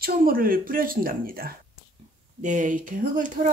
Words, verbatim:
식초물을 뿌려준답니다. 네, 이렇게 흙을 털어